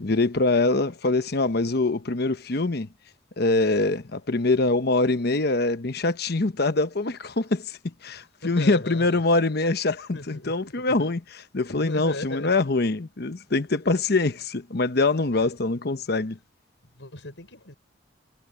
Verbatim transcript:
Virei pra ela, falei assim, ó, mas o, o primeiro filme, é, a primeira uma hora e meia é bem chatinho, tá? Daí ela falou, mas como assim? O filme, a primeira uma hora e meia é chato, então o filme é ruim. Daí eu falei, não, o filme não é ruim, você tem que ter paciência. Mas dela não gosta, ela não consegue. Você tem que